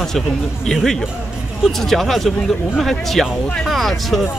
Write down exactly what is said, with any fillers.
踏车风筝也会有，不止脚踏车风筝，我们还脚踏车